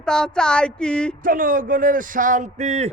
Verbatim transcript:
তা চায় কি জনগণের শান্তি।